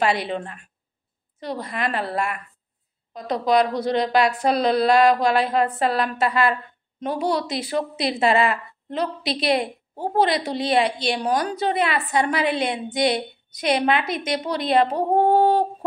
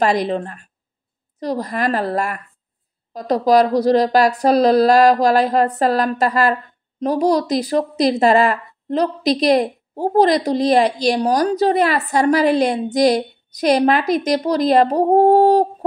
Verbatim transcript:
পারিল না। সুবহানাল্লাহ। অতঃপর হুজুরে পাক সাল্লাল্লাহু আলাইহি ওয়াসাল্লাম তাহার নবুয়তি শক্তির দ্বারা লোকটিকে উপরে তুলিয়া এমন জোরে আছাড় মারিলেন যে সে মাটিতে পড়িয়া বহু